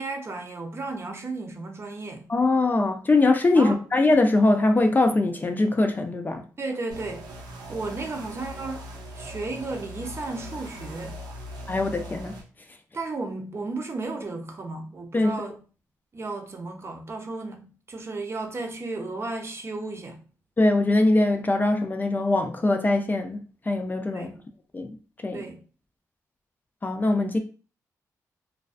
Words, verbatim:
A I 专业，我不知道你要申请什么专业。哦，就是你要申请什么然后，专业的时候，他会告诉你前置课程，对吧？对对对，我那个好像要学一个离散数学，哎呦我的天呐，但是我们我们不是没有这个课吗？我不知对，道要怎么搞，到时候呢就是要再去额外修一下。对，我觉得你得找找什么那种网课在线的，看有没有这种对嗯这个。对。好，那我们今